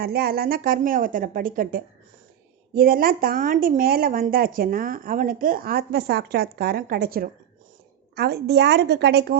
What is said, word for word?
இல்லையா, அதெல்லாம் தான் கர்மயோகத்தோட படிக்கட்டு. இதெல்லாம் தாண்டி மேலே வந்தாச்சுன்னா அவனுக்கு ஆத்ம சாட்சாத்காரம் கிடைச்சிரும். அவ இது யாருக்கு கிடைக்கும்?